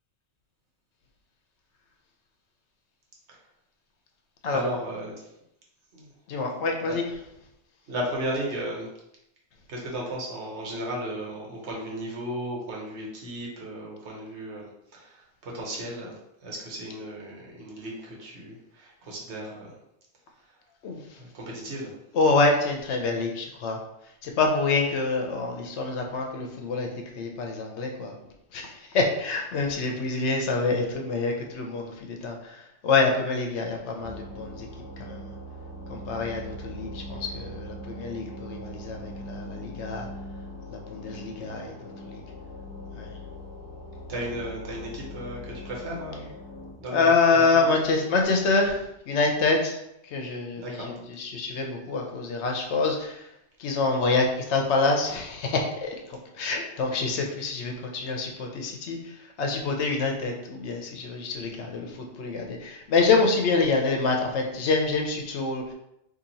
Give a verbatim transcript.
Alors, Alors, euh, dis-moi. Ouais, la, vas-y. la première ligue, euh, qu'est-ce que tu en penses en, en général euh, au point de vue niveau, au point de vue équipe, euh, au point de vue euh, potentiel? Est-ce que c'est une, une ligue que tu considères euh, compétitive? Oh ouais, c'est une très belle ligue, je crois. C'est pas pour rien que euh, l'histoire nous apprend que le football a été créé par les Anglais, quoi. Même si les Brésiliens savaient être meilleurs que tout le monde au fil des temps. Ouais, la Première Ligue, il y a il y a pas mal de bonnes équipes quand même. Comparé à d'autres ligues, je pense que la Première Ligue peut rivaliser avec la, la Liga, la Bundesliga et d'autres ligues. Ouais. T'as une, t'as une équipe euh, que tu préfères euh, dans la ligue? Euh, Manchester, Manchester United, que je, D'accord. je, je suivais beaucoup à cause des Rashford, qu'ils ont envoyé à Crystal Palace. donc, donc je ne sais plus si je vais continuer à supporter City, à supporter United, ou bien si je vais juste regarder le foot pour regarder. Mais j'aime aussi bien regarder les matchs. En fait, j'aime, j'aime surtout